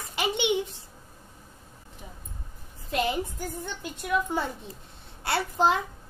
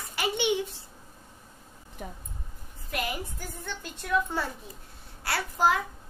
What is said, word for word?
and leaves. Friends, this is a picture of monkey, and for